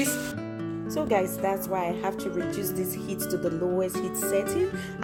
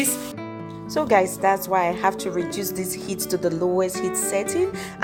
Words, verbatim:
So guys, that's why I have to reduce this heat to the lowest heat setting.